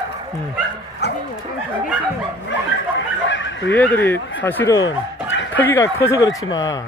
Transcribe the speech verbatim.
음. 이 애들이 사실은 크기가 커서 그렇지만